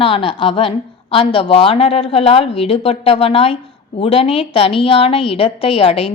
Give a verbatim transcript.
அவன் அந்த வானரர்களால் விடுபட்டவனாய் உடனே தனியான இடத்தை அடைந்து